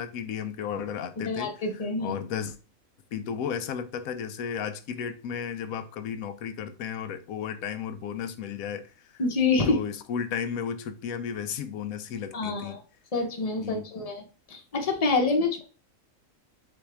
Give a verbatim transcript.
कि डीएम के ऑर्डर आते थे बनाते थे, हाँ। और दस, तो वो ऐसा लगता था जैसे आज की डेट में जब आप कभी नौकरी करते हैं और ओवर टाइम और बोनस मिल जाए, जी। तो स्कूल टाइम में वो छुट्टियां भी वैसी बोनस ही लगती थी हाँ, सच में, कि सच में। अच्छा, पहले मैं